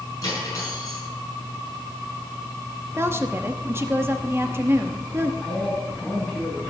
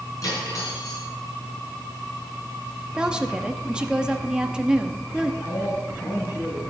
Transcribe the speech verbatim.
Belle shall get it when she goes up in the afternoon, will you?